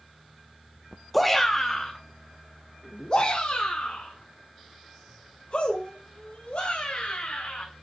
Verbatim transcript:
(no speech)